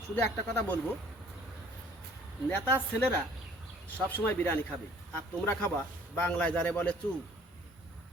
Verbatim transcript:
শুধু একটা কথা বলবো, নেতার ছেলেরা সবসময় বিরিয়ানি খাবে আর তোমরা খাবা বাংলায় যারে বলে চুপ।